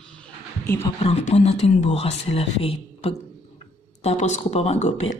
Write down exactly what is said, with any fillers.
Ipaprank po natin bukas sila Faith. Pag tapos ko pa magupit.